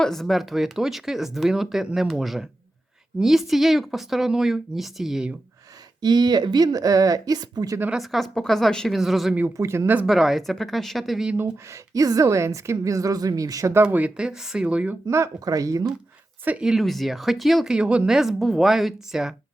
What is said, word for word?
з мертвої точки здвинути не може. Ні з цією стороною, ні з цією. І він е, із Путіним розказ показав, що він зрозумів, Путін не збирається прекращати війну. І з Зеленським він зрозумів, що давити силою на Україну – це ілюзія. Хотілки його не збуваються.